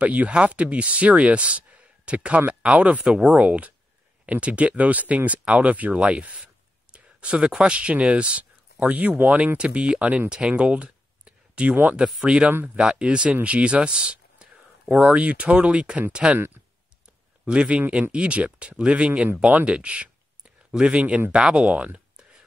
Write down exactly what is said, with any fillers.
but you have to be serious to come out of the world and to get those things out of your life. So the question is, are you wanting to be unentangled? Do you want the freedom that is in Jesus? Or are you totally content living in Egypt, living in bondage, living in Babylon,